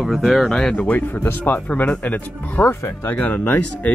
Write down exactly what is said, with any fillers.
over there, and I had to wait for this spot for a minute, and it's perfect. I got a nice